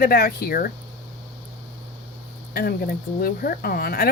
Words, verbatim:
about here, and I'm going to glue her on. I don't